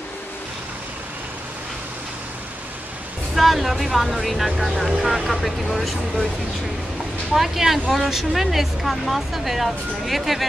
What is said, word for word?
Սա լրիվ անօրինական է, քաղաքապետի որոշում գոյություն չի։ Ուղղակի իրանք որոշում են այսքան մասը վերացնել։ Եթե